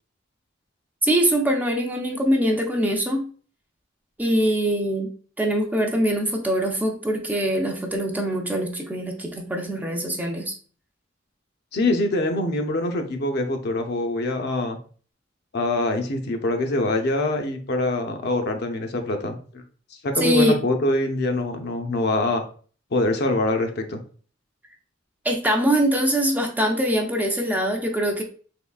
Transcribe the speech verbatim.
Sí, súper, no hay ningún inconveniente con eso. Y tenemos que ver también un fotógrafo porque las fotos les gustan mucho a los chicos y a las chicas para sus redes sociales. Sí, sí, tenemos miembro de nuestro equipo que es fotógrafo. Voy a, a, a insistir para que se vaya y para ahorrar también esa plata. Saca muy buena Sí, foto y ya no, no, no va a poder salvar al respecto. estamos entonces bastante bien por ese lado. Yo creo que